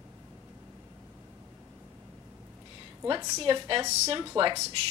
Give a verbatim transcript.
Let's see if S simplex